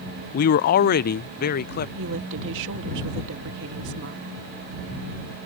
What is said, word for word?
We were already very clever. He lifted his shoulders with a deprecating smile.